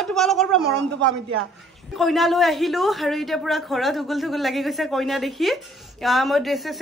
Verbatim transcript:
তোমালোকৰ পৰা মৰমটো পাম এতিয়া কইনা লৈ আহিলো আৰু এতিয়া পুৰা ঘৰত উগুল থুগুল লাগি গৈছে কইনা দেখি মই ড্ৰেছ